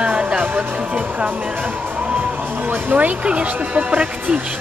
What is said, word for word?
А, да, вот где камера. Вот, ну они, конечно, попрактичнее.